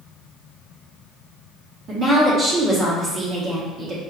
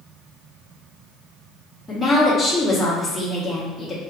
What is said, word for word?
But now that she was on the scene again, he did